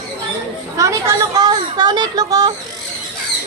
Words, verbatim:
Sonic, look oh! Sonic, look oh!